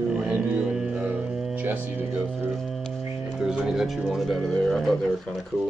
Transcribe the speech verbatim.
Andrew and uh, Jesse to go through. If there's any that you wanted out of there, I thought they were kind of cool.